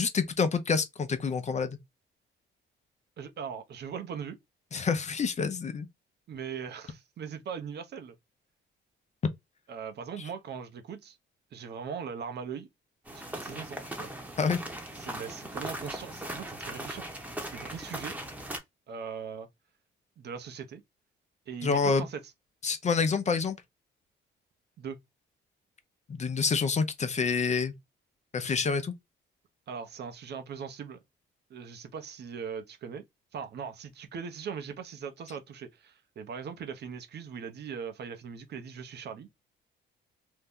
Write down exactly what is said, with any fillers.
juste écouter un podcast quand tu écoutes Grand Corps Malade? Je alors, je vois le point de vue. Oui, bah, c'est mais mais c'est pas universel. Heu, par exemple, moi, quand je l'écoute, j'ai vraiment la larme à l'œil. J'ai onze ans. Ah ouais? C'est bah, c'est tellement conscient, c'est en fait, c'est très conscient. C'est des vrais sujets, heu, de la société et il Genre, met pas heu, cette cite-moi un exemple, par exemple. de D'une de ces chansons qui t'a fait réfléchir et tout? alors c'est un sujet un peu sensible. Heu, je sais pas si, heu, tu connais? Enfin non, si tu connais, c'est sûr, mais je sais pas si ça toi, ça va te toucher. Mais par exemple, il a fait une excuse où il a dit, heu, enfin, il a fait une musique où il a dit: «Je suis Charlie».